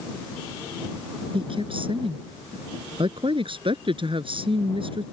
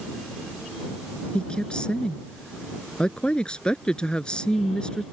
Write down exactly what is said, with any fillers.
He kept saying, "I quite expected to have seen Mister